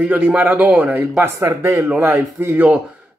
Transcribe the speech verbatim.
figlio di Maradona, il bastardello là, il figlio